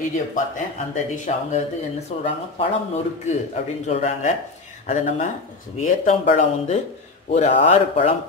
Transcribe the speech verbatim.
Video பார்த்தேன். அந்த dish அவங்க வந்து என்ன சொல்கிறாங்க, பழம் நொறுக்கு அப்படின்னு சொல்கிறாங்க. அதை நம்ம ஏத்தம்பழம் வந்து ஒரு ஆறு பழம்